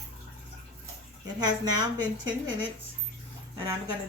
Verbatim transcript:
It has now been ten minutes, and I'm going to